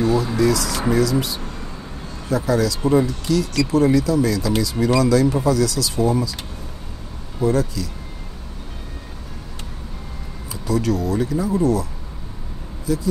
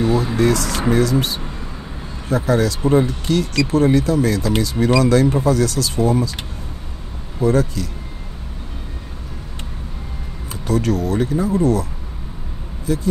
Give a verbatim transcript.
desses mesmos jacarés por aqui e por ali também. Também subiram andaime para fazer essas formas por aqui. Eu tô de olho aqui na grua. E aqui